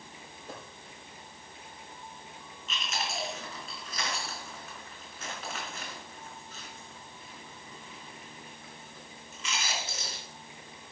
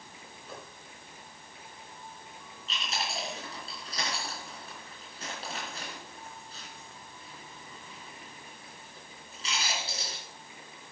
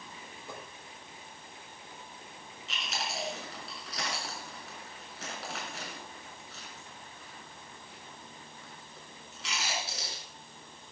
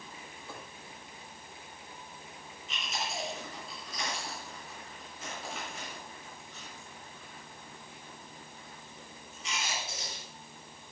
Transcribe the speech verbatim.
(no speech)